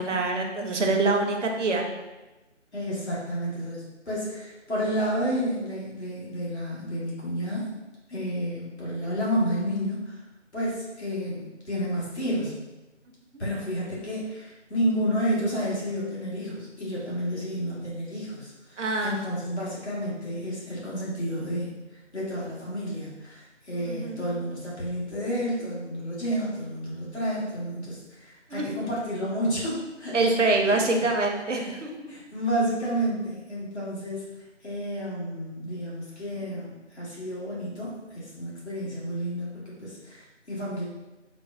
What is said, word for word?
la, no ser la única tía. Exactamente. Entonces, pues, por el lado de, de, de, de, la, de mi cuñada, eh, por el lado de la mamá del niño, pues, eh, tiene más tíos. Pero fíjate que ninguno de ellos ha decidido tener hijos y yo también decidí no tener hijos. Ah. Entonces, básicamente es el consentido de, de toda la familia. Eh, todo el mundo está pendiente de él, todo el mundo lo lleva, todo el mundo lo trae, todo el mundo, entonces hay que compartirlo mucho. El Frey, básicamente. Básicamente, entonces, eh, digamos que ha sido bonito, es una experiencia muy linda porque pues mi familia